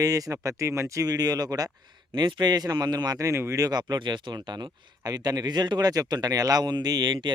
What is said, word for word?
Spray చేసిన ప్రతి మంచి వీడియోలో కూడా నేను స్ప్రే చేసిన మందును మాత్రమే నేను వీడియోగా అప్లోడ్ చేస్తూ ఉంటాను. అవి దాని రిజల్ట్ కూడా చెప్తుంటాను, ఎలా ఉంది ఏంటి